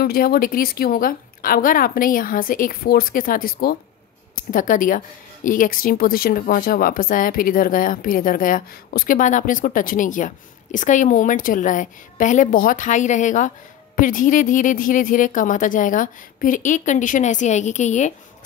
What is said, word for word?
जो है वो डिक्रीज़ क्यों होगा? अगर आपने यहाँ से एक फोर्स के साथ इसको धक्का दिया, एक एक्सट्रीम पोजीशन पे पहुँचा, वापस आया, फिर इधर गया, फिर इधर गया, उसके बाद आपने इसको टच नहीं किया, इसका ये मूवमेंट चल रहा है, पहले बहुत हाई रहेगा, फिर धीरे धीरे धीरे धीरे कम आता जाएगा, फिर एक कंडीशन ऐसी आएगी कि ये